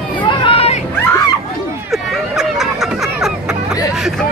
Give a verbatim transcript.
You alright?